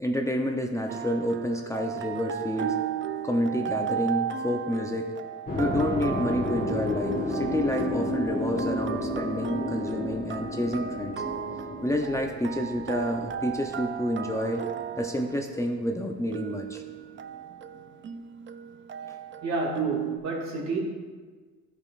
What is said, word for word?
Entertainment is natural, open skies, rivers, fields, community gathering, folk music. You don't need money to enjoy life. City life often revolves around spending, consuming, and chasing trends. Village life teaches you to, teaches you to enjoy the simplest thing without needing much. Yeah, true. But city